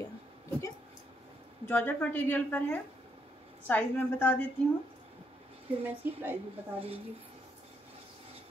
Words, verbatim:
ठीक है, georgette material पर है। साइज़ मैं बता देती हूँ, फिर मैं इसकी प्राइस भी बता दूँगी।